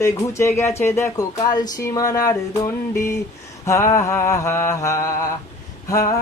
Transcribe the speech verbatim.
ঘুচে গেছে দেখো কাল সীমানার দণ্ডি, হা হা হা হা হা।